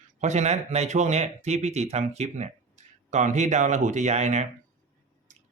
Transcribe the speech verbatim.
เพราะฉะนั้นในช่วงนี้ที่พี่จิทำคลิปเนี่ยก่อนที่ดาวราหูจะย้ายนะ